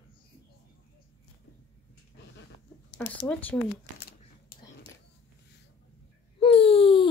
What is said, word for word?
A switch me.